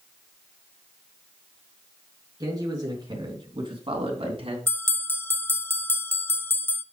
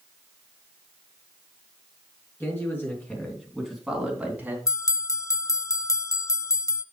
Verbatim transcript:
Genji was in a carriage, which was followed by ten...